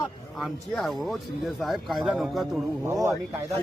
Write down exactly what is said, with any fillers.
आमची आहे हो शिंदे साहेब, कायदा नका तोडू हो.